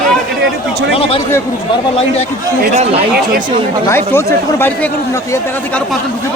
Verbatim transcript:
বাড়ি থেকে করুক, বারবার লাইন একই লাইভ চলছে, লাইভ চলছে, একটু করে বাড়ি থেকে করুক না, এর দেখা থেকে আরো পাঁচজন ঢুকে